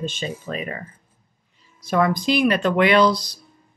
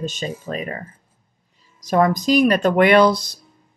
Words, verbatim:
the shape later. So I'm seeing that the whales